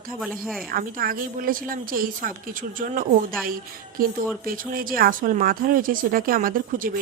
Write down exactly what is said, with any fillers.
কথা বলে। হ্যাঁ, আমি তো আগেই বলেছিলাম যে এই সব কিছুর জন্য ও দায়ী, কিন্তু ওর পেছনে যে আসল মাথা রয়েছে সেটাকে আমাদের খুঁজে বের